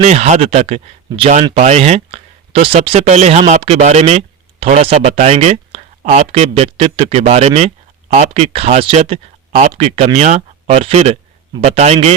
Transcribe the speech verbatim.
कितने हद तक जान पाए हैं, तो सबसे पहले हम आपके बारे में थोड़ा सा बताएंगे, आपके व्यक्तित्व के बारे में, आपकी खासियत, आपकी कमियां, और फिर बताएंगे